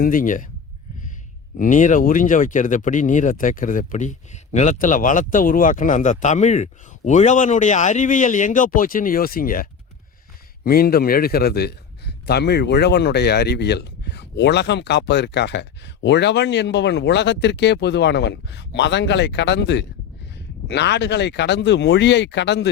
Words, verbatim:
சிந்திங்க. நீரை உறிஞ்ச வைக்கிறது எப்படி, நீரை தேக்கிறது எப்படி, நிலத்தில் வளத்தை உருவாக்கணும். அந்த தமிழ் உழவனுடைய அறிவியல் எங்கே போச்சுன்னு யோசிங்க. மீண்டும் எழுகிறது தமிழ் உழவனுடைய அறிவியல். உலகம் காப்பதற்காக உழவன் என்பவன் உலகத்திற்கே பொதுவானவன். மதங்களை கடந்து, நாடுகளை கடந்து, மொழியை கடந்து